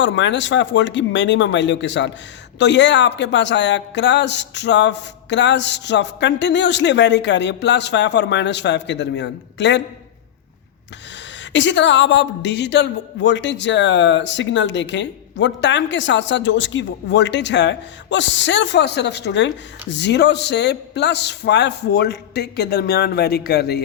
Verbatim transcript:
और minus five volt की minimum value के साथ। तो ये आपके पास आया cross trough, cross trough continuously very कर रही है प्लस फाइव और माइनस फाइव के दरमियान। क्लियर। इसी तरह अब आप डिजिटल वोल्टेज सिग्नल देखें, वो टाइम के साथ साथ जो उसकी वोल्टेज है वो सिर्फ और सिर्फ स्टूडेंट जीरो से प्लस फाइव वोल्ट के दरमियान वेरी कर रही है।